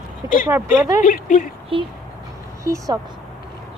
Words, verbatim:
Because my brother, he he sucks.